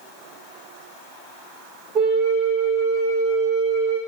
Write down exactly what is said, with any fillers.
(no speech)